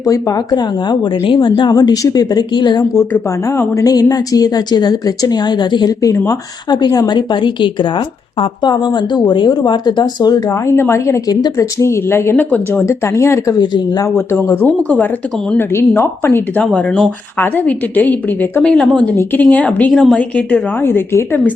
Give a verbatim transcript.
போய் பாக்குறாங்க. உடனே வந்து அவன் டிஷ்யூ பேப்பரை கீழே தான் போட்டிருப்பானா. உடனே என்னாச்சு, ஏதாச்சும் ஏதாவது பிரச்சனையா, ஏதாவது ஹெல்ப் வேணுமா அப்படிங்கிற மாதிரி பரி கேட்குறா. அப்போ அவன் வந்து ஒரே ஒரு வார்த்தை தான் சொல்றான், இந்த மாதிரி எனக்கு எந்த பிரச்சனையும் இல்லை, என்ன கொஞ்சம் வந்து தனியா இருக்க விடுறீங்களா, ஒருத்தவங்க ரூமுக்கு வர்றதுக்கு முன்னாடி நாக் பண்ணிட்டு தான் வரணும், அதை விட்டுட்டு இப்படி வெக்கமே இல்லாம வந்து நிக்கிறீங்க அப்படிங்கிற மாதிரி கேட்டுடுறான். இதை கேட்ட மிஸ்